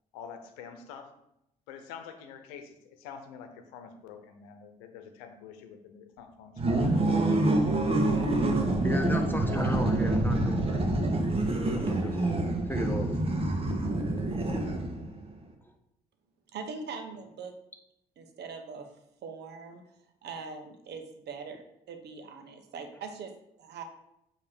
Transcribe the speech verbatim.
all that spam stuff. But it sounds like in your case, it, it sounds to me like your firm is broken, man. There, there's a technical issue with it. It's not fun. Yeah, it's not functioning at all. Yeah, it's not functioning. Take it over. I think having a book instead of a form um, is better, to be honest. Like, that's just how